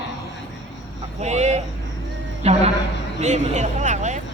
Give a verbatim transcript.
นี่มีเห็นข้างหลังไหม